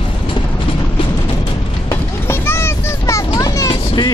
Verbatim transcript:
Cuida de esos vagones. Sí.